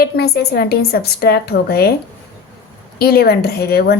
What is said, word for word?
eight में से seventeen subtract हो गए, इलेवन रह गए, वन